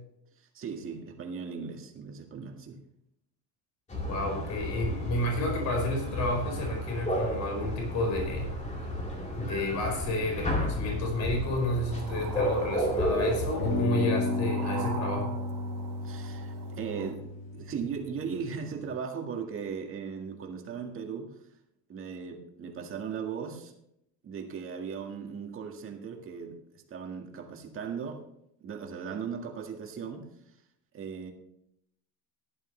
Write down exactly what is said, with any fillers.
Sí, sí, español, inglés, inglés, español, sí. Wow, ok. Y me imagino que para hacer este trabajo se requiere como algún tipo de, de base de conocimientos médicos. No sé si estudiaste algo relacionado a eso o cómo llegaste a ese trabajo. Eh, sí, yo, yo llegué a ese trabajo porque en- cuando estaba en Perú me, me pasaron la voz de que había un, un call center que estaban capacitando, da- o sea, dando una capacitación